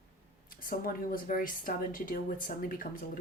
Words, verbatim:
someone who was very stubborn to deal with suddenly becomes a little